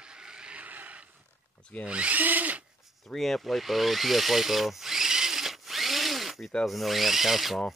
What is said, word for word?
Once again, three amp LiPo, T S LiPo, three thousand milliamp, kind of small.